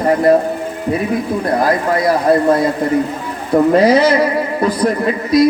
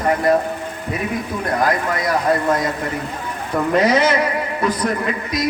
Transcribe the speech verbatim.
फेरवी तूने हाय माया हाय माया करी तो मैं उससे मिट्टी